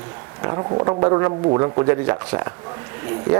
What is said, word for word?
Orang, orang baru enam bulan kok jadi jaksa. Ya